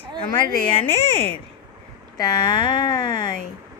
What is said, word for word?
আমার রেয়ানের, তাই